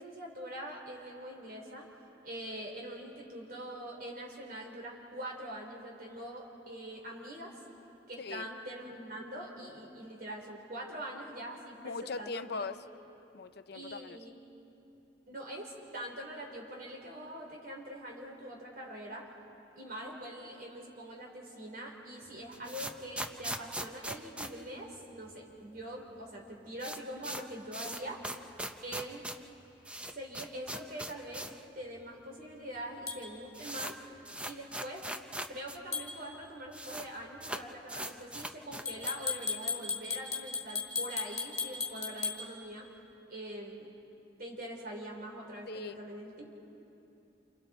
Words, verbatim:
Licenciatura en lengua inglesa eh, en un instituto eh, nacional, dura cuatro años. Yo tengo eh, amigas que sí. están terminando y, y, y literal son cuatro años ya. Mucho tiempo, es, mucho tiempo y, también es. No es tanto relativo, ponerle que vos te quedan tres años en tu otra carrera y más después eh, me supongo en la tesina, y si es algo que te apasiona el inglés, no sé, yo, o sea, te tiro así como lo que yo haría en seguir eso que tal vez te dé más posibilidades y te guste más, y después creo que también puedes retomar después de años para la carrera. No sé si se congela o deberías de volver a comenzar por ahí si después de la economía eh, te interesaría más otra vez sí. con el tiempo.